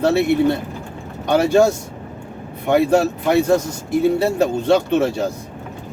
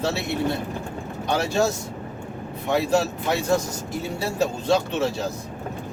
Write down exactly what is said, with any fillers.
Faydalı ilmi arayacağız. Fayda, faydasız ilimden de uzak duracağız.